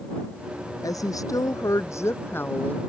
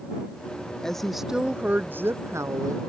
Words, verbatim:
as he still heard Zip howl